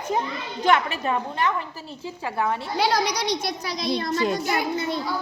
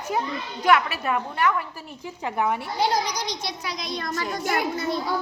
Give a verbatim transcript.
જો આપણે ધાબુ ના હોય તો નીચે જ ચગાવવાની. લે મમ્મી તો નીચે જ ચગાવી, અમાર તો ધાબુ નહીં.